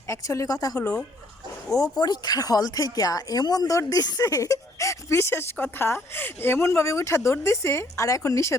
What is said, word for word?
actually কথা হলো ও পরীক্ষার হল থেকে এমন দৌড় দিচ্ছে, বিশেষ কথা এমনভাবে উঠা দৌড় দিছে আর এখন নিষেধ